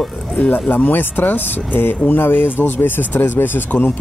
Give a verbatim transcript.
La, la muestras eh, una vez, dos veces, tres veces con un